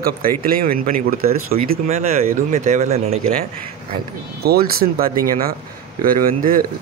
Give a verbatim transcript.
Cup டைட்டிலையும் win பண்ணி கொடுத்தாரு. So இதுக்கு மேலே எதுவுமே தேவையில்லைன்னு நினைக்கிறேன். அண்ட் கோல்ஸ்ன்னு பார்த்தீங்கன்னா இவர் வந்து